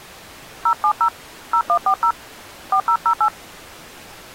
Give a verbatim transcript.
(no speech)